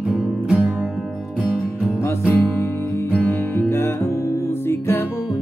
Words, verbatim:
masih